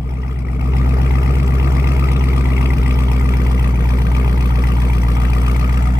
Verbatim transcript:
(no speech)